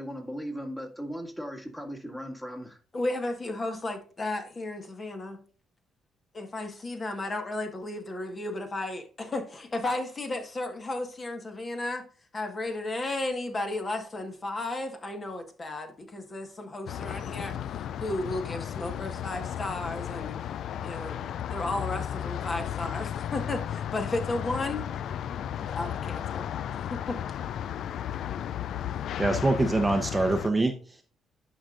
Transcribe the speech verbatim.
want to believe them, but the one stars you probably should run from. We have a few hosts like that here in Savannah. If I see them, I don't really believe the review, but if I if I see that certain hosts here in Savannah have rated anybody less than five, I know it's bad, because there's some hosts around here who will give smokers five stars and, you know, they're all the rest of them five stars. But if it's a one, I'll cancel. Yeah, smoking's a non-starter for me.